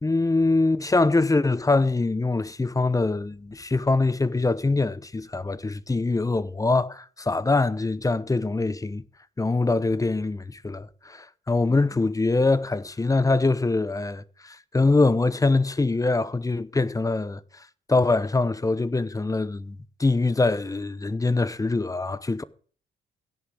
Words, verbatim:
嗯，像就是他引用了西方的西方的一些比较经典的题材吧，就是地狱、恶魔、撒旦这这样这种类型融入到这个电影里面去了。然后我们的主角凯奇呢，他就是哎跟恶魔签了契约，然后就变成了到晚上的时候就变成了地狱在人间的使者啊，去